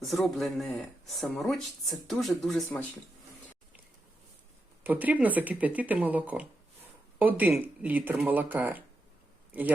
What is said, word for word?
зроблене саморуч, це дуже-дуже смачно. Потрібно закип'ятити молоко. Один літр молока